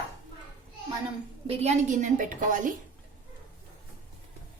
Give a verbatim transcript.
మనం బిర్యానీ గిన్నెను పెట్టుకోవాలి.